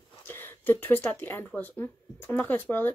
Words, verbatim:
The twist at the end was, mm, I'm not going to spoil it.